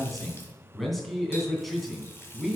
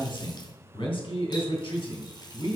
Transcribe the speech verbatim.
Rensky is retreating. We